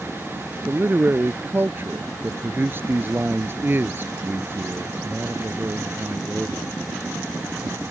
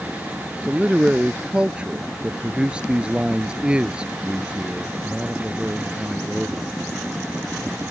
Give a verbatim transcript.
The literary culture that produced these lines is, we feel, not of a very kind origin.